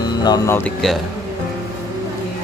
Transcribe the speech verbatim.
nol nol tiga.